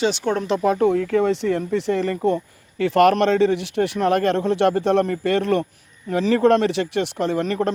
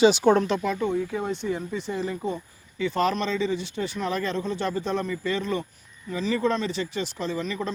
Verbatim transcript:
చేసుకోవడంతో పాటు eKYC, NPCI link, ఈ ఫార్మర్ ఐడి రిజిస్ట్రేషన్, అలాగే అర్హుల జాబితాలో మీ పేర్లు ఇవన్నీ కూడా మీరు చెక్ చేసుకోవాలి. ఇవన్నీ కూడా